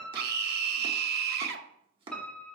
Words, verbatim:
(no speech)